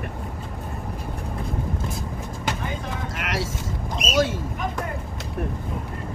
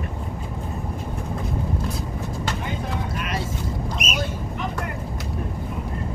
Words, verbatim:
Nice. Ôi.